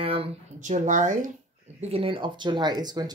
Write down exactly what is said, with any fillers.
Um, July, beginning of July is going to